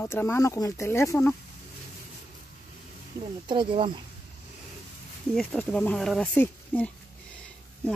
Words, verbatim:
Otra mano con el teléfono. Bueno, tres llevamos. Y estos los vamos a agarrar así. Miren.